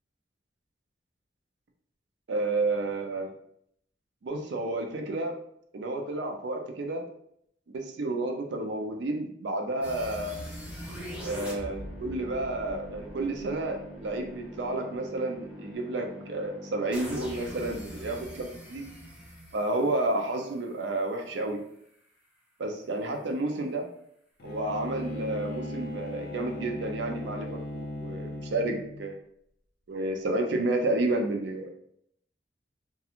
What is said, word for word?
آه بص، هو الفكرة إن هو طلع في وقت كده ميسي ورونالدو كانوا موجودين بعدها. آه كل بقى يعني كل سنة لعيب بيطلع لك مثلا يجيب لك آه سبعين جول مثلا وياخد تشامبيونز ليج، فهو حظه بيبقى وحش قوي. بس يعني حتى الموسم ده هو عمل آه موسم آه جامد جدا يعني مع ليفربول، ومشارك آه سبعين في المية تقريبا من